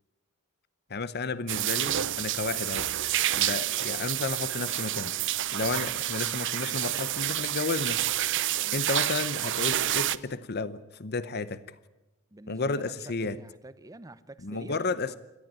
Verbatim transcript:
يعني مثلا انا بالنسبه لي، انا كواحد اهو، ده يعني مثلا احط نفسي مكانك. لو انا احنا لسه ما وصلناش لمرحله ان احنا اتجوزنا، انت مثلا هتعوز ايه شقتك في الاول في بدايه حياتك؟ بالنسبه مجرد لي، أسه... ايه اساسيات. هحتاج؟ ايه انا هحتاج سرير. مجرد